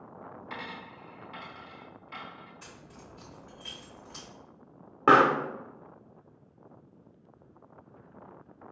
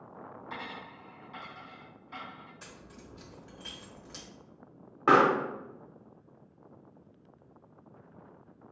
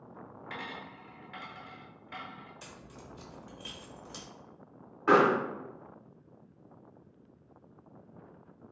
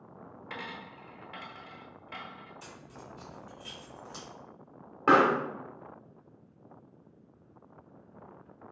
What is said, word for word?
(no speech)